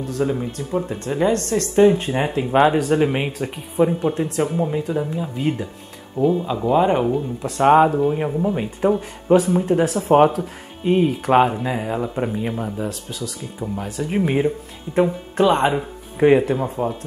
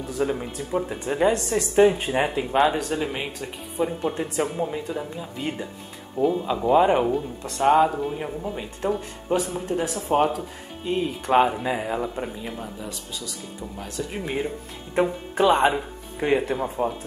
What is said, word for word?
um dos elementos importantes. Aliás, essa estante, né, tem vários elementos aqui que foram importantes em algum momento da minha vida, ou agora, ou no passado, ou em algum momento. Então, gosto muito dessa foto e, claro, né, ela para mim é uma das pessoas que eu mais admiro. Então, claro que eu ia ter uma foto